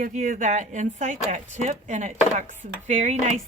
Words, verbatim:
Give you that insight, that tip, and it tucks very nicely